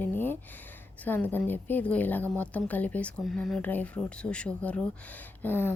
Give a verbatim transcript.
So అందుకని చెప్పి ఇదిగో ఇలాగ మొత్తం కలిపేసుకుంటున్నాను. Dry fruits, sugar,